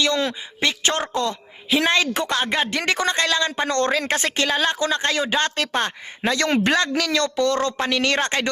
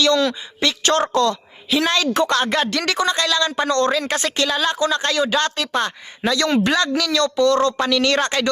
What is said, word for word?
yung picture ko, hinaid ko kaagad. Hindi ko na kailangan panoorin kasi kilala ko na kayo dati pa na yung vlog ninyo puro paninira kay